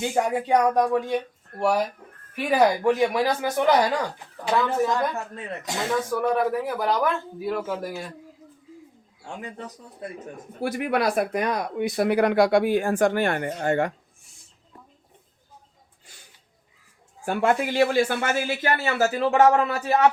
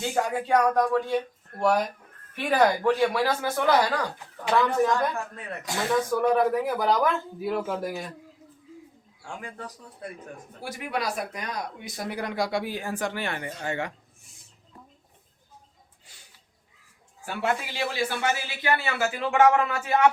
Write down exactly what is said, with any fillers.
ठीक, आगे क्या होता है बोलिए, वाई। फिर है बोलिए माइनस में सोलह है ना, तो आराम से यहाँ पे माइनस सोलह रख देंगे बराबर जीरो कर देंगे। हमें दस कुछ भी बना सकते हैं, इस समीकरण का कभी आंसर नहीं आने आएगा। संपाति के लिए बोलिए, संपाति के लिए क्या नियम था, तीनों बराबर होना चाहिए। आप